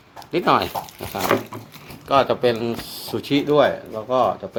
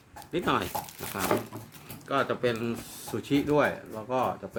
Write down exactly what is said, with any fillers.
นิดหน่อยนะครับก็จะเป็นซูชิด้วยแล้วก็จะเป็น